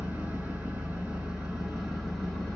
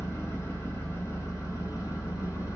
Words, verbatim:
(no speech)